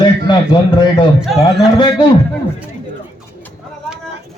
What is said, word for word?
Gun ride ನೋಡ್ಬೇಕು.